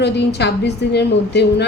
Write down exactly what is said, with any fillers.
দিন ছাব্বিশ দিনের মধ্যে ওনার